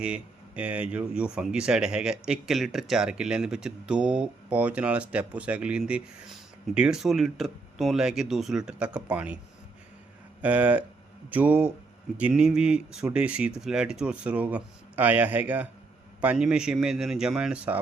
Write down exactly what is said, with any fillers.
ਇਹ ਜੋ ਜੋ ਫੰਗੀਸਾਈਡ ਹੈਗਾ ਇੱਕ ਲੀਟਰ ਚਾਰ ਕਿੱਲਿਆਂ ਦੇ ਵਿੱਚ ਦੋ ਪਾਊਚ ਨਾਲ ਸਟੈਪੋਸਾਈਕਲਿਨ ਦੇ डेढ़ सौ ਲੀਟਰ ਤੋਂ ਲੈ ਕੇ ਦੋ ਸੌ ਲੀਟਰ ਤੱਕ ਪਾਣੀ। ਜੋ ਜਿੰਨੀ ਵੀ ਤੁਹਾਡੇ ਸੀਤ ਫਲੈਟ ਝੁਲਸ ਰੋਗ ਆਇਆ ਹੈਗਾ ਪੰਜਵੇਂ ਛੇਵੇਂ ਦਿਨ ਜਮਾਂ ਇਨਸਾਫ